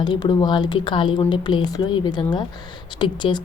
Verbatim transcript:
ఇప్పుడు వాల్కి ఖాళీగా ఉండే ప్లేస్లో ఈ విధంగా స్టిక్ చేసి